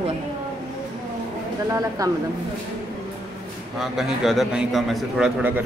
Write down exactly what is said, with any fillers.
दलाला कम दम, हाँ कहीं ज़्यादा कहीं कम, ऐसे थोड़ा थोड़ा कर